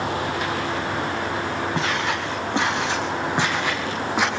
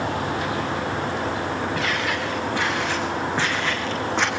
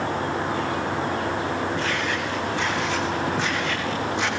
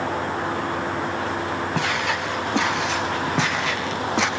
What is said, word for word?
(no speech)